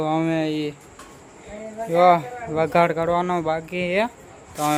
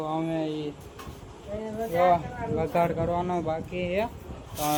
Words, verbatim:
અમે વઘાર કરવાનો બાકી છે. તો